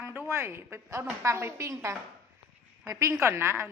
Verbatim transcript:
ด้วยไปเอาขนมปังไปปิ้งไปไปปิ้งก่อนนะ